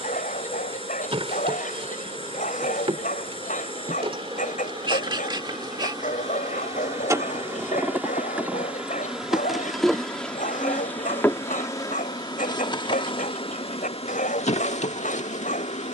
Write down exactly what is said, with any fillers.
(no speech)